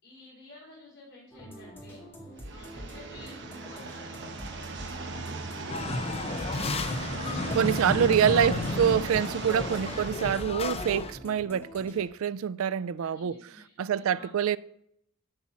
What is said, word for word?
ఈ రియల్‌గా చూసే ఫ్రెండ్స్ ఏంటంటే కొన్నిసార్లు రియల్ లైఫ్ ఫ్రెండ్స్ కూడా కొన్ని కొన్ని సార్లు ఫేక్ స్మైల్ పెట్టుకొని ఫేక్ ఫ్రెండ్స్ ఉంటారండి బాబు. అసలు తట్టుకోలేం.